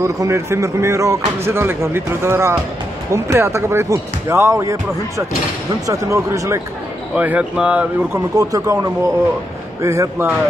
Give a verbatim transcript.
Þú eru komnir fimm mörgum yfir á kafli setna áleik, þá lítur þetta að vera vonbrigði að taka bara eitt punkt. Já, ég er bara hundsettur, hundsettur með okkur í þessum leik og hérna, við vorum komið góð tök á honum og, og við hérna